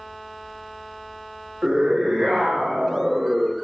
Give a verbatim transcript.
(no speech)